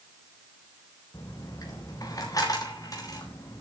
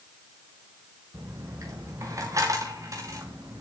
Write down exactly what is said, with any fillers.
(no speech)